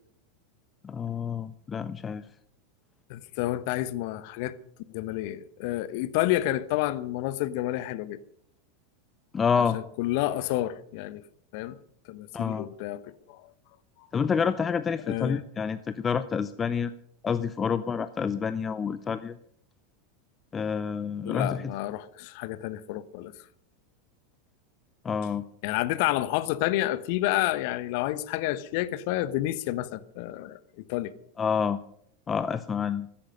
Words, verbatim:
اه لا مش عارف. بس لو انت عايز ما حاجات جماليه، آه، ايطاليا كانت طبعا مناظر جماليه حلوه جدا، عشان اه. كلها اثار يعني، فاهم، تماثيل اه وبتاع وكده. طب انت جربت حاجة تاني في آه، ايطاليا؟ يعني انت كده رحت اسبانيا، قصدي في اوروبا رحت اسبانيا وايطاليا. آه رحت في لا حتة. ما رحتش حاجه تانية في اوروبا للاسف. اه. يعني عديت على محافظه تانية في بقى، يعني لو عايز حاجه شياكه شويه، فينيسيا مثلا في ايطاليا. اه. اه اسمع عنه.